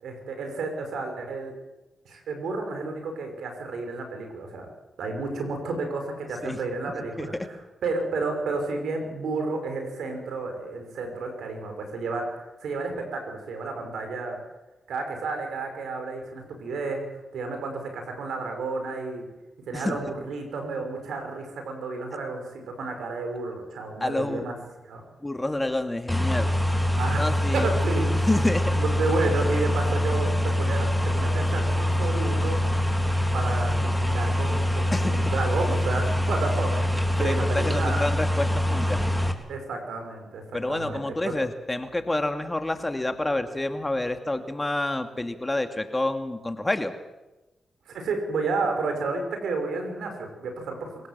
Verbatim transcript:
Este, el, set- o sea, el, el burro no es el único que, que hace reír en la película, o sea, hay mucho montón de cosas que te hacen reír Sí. en la película, pero, pero, pero si bien burro es el centro, el centro del carisma, pues se lleva, se lleva el espectáculo, se lleva la pantalla, cada que sale, cada que habla dice una estupidez, dígame cuando se casa con la dragona y, y tenía a los burritos, me dio mucha risa cuando vi los dragoncitos con la cara de burro, chao, A me reí los demasiado. burros dragones, genial. No, Ah, sí. sí. Entonces, bueno, y de paso yo me ponía, me ponía a pensar cómo hizo Bruno para imaginar cómo que un dragón, o sea, what the fuck. No Preguntas que tenía no tendrán nada. respuestas nunca. Exactamente, Pero bueno, como exactamente. tú Porque, dices, tenemos que cuadrar mejor la salida para ver si vamos a ver esta última película de Shrek con, con Rogelio. sí, sí, voy a aprovechar ahorita que voy al gimnasio. Voy a pasar por su